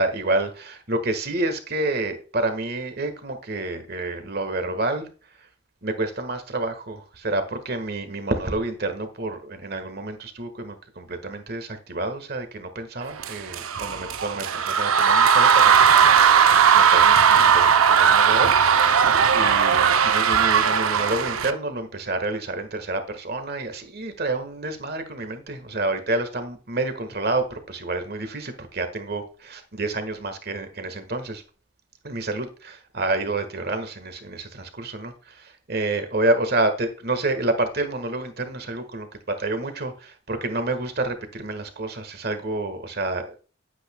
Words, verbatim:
igual, lo que sí es que para mí eh, como que eh, lo verbal me cuesta más trabajo. ¿Será porque mi, mi monólogo interno por en algún momento estuvo como que completamente desactivado? O sea, de que no pensaba eh, cuando me, cuando me, cuando me ponía mi solo para me ponía mi voz y, y, mi, y mi- y mi monólogo interno lo empecé a realizar en tercera persona y así traía un desmadre con mi mente. O sea, ahorita ya lo está medio controlado, pero pues igual es muy difícil porque ya tengo diez años más que, que en ese entonces. Mi salud ha ido deteriorándose en ese, en ese transcurso, ¿no? Eh, obvia- o sea, te- no sé, la parte del monólogo interno es algo con lo que batallo mucho porque no me gusta repetirme las cosas, es algo, o sea,